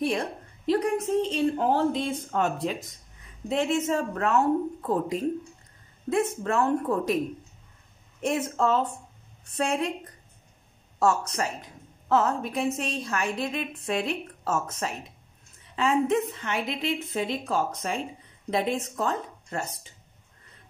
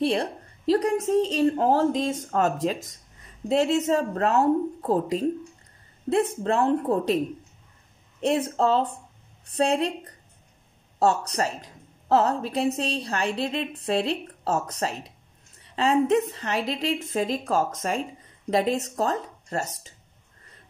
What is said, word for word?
Here you can see in all these objects there is a brown coating. This brown coating is of ferric oxide, or we can say hydrated ferric oxide, and this hydrated ferric oxide, that is called rust.